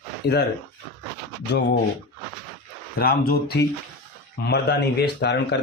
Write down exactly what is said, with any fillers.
इधर जो वो रामजोत थी मर्दानी वेश धारण कर